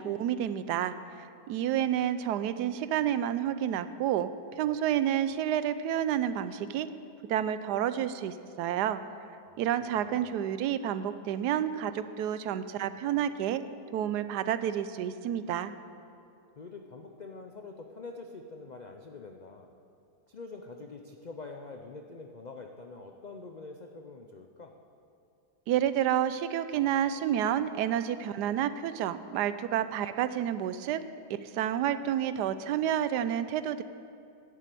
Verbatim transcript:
도움이 됩니다. 이후에는 정해진 시간에만 확인하고 평소에는 신뢰를 표현하는 방식이 부담을 덜어줄 수 있어요. 이런 작은 조율이 반복되면 가족도 점차 편하게 도움을 받아들일 수 있습니다. 조율이 반복되면 서로 더 편해질 수 있다는 말이 안심이 된다. 치료 중 가족이 지켜봐야 할 눈에 띄는 변화가 있다면 어떤 부분을 살펴보면 좋을까? 예를 들어 식욕이나 수면, 에너지 변화나 표정, 말투가 밝아지는 모습, 일상 활동에 더 참여하려는 태도 등